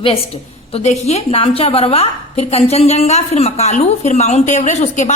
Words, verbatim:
Waste. तो देखिए नामचा बरवा, फिर कंचनजंगा, फिर मकालू, फिर माउंट एवरेस्ट, उसके बाद